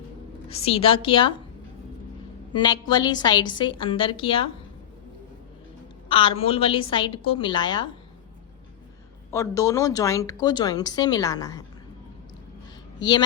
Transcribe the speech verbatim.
सीधा किया, नेक वाली साइड से अंदर किया, आर्मोल वाली साइड को मिलाया और दोनों जॉइंट को जॉइंट से मिलाना है। ये मैं